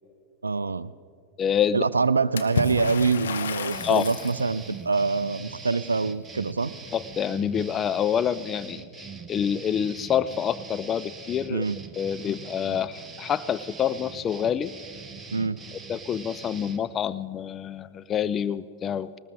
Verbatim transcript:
آه. آآ د الأسعار بقى بتبقى غالية أوي آه. والخبرات مثلًا بتبقى مختلفة وكده صح؟ بالضبط، يعني بيبقى أولًا يعني ال الصرف أكتر بقى بكتير، إمم. آآ بيبقى ح حتى الفطار نَفْسه غالي، إمم. تاكل مثلًا من مطعم غالي وبتاع وك